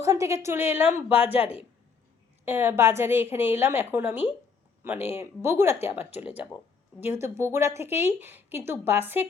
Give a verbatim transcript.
ওখান থেকে চলে এলাম বাজারে বাজারে এখানে এলাম এখন আমি মানে বগুড়াতে আবার চলে যাব, যেহেতু বগুড়া থেকেই কিন্তু বাসে